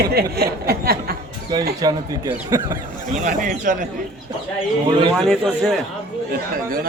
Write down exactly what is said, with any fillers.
કઈ ઈચ્છા નથી કે બોલવાની તો છે.